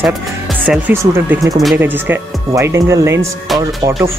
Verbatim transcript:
selfie shooter देखने को मिलेगा जिसका वाइड एंगल लेंस और ऑटो